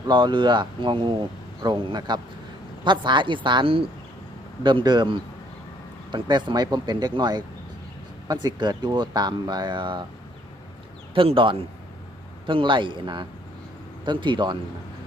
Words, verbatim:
รอเรืององูตรงนะครับภาษาอีสานเดิมๆตั้งแต่สมัยผมเป็นเด็กน้อยมันสิเกิดอยู่ตามเทิงดอนเทิงไร่นะเทิงที่ดอน